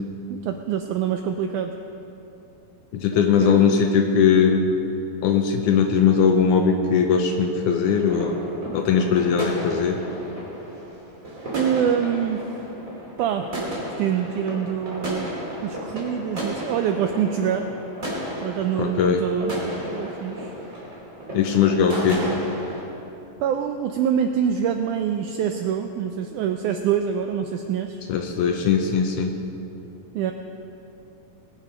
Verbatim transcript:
Já, já se torna mais complicado. E tu tens mais algum sítio que. Algum sítio não tens mais algum hobby que gostes muito de fazer ou, ou tenhas curiosidade em fazer? Hum, pá, tirando as corridas, olha, gosto muito de jogar. No okay. E costumas jogar o quê? Pá, ultimamente tenho jogado mais C S G O, não sei se, ah, C S dois agora, não sei se conheces. C S dois, sim, sim, sim. Yeah.